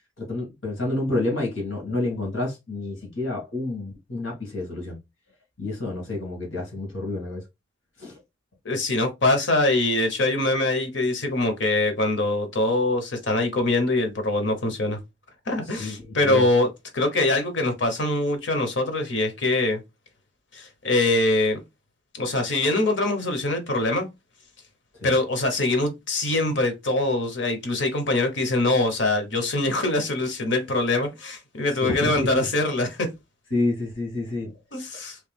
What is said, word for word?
tratando, pensando en un problema y que no, no le encontrás ni siquiera un, un ápice de solución. Y eso, no sé, como que te hace mucho ruido en la cabeza. Si nos pasa, y de hecho hay un meme ahí que dice como que cuando todos están ahí comiendo y el robot no funciona. Sí, Pero creo que hay algo que nos pasa mucho a nosotros y es que, eh, o sea, si bien no encontramos solución al problema, sí, pero, o sea, seguimos siempre todos, o sea, incluso hay compañeros que dicen, no, o sea, yo soñé con la solución del problema y me tuve que levantar a hacerla. sí, sí, sí, sí, sí.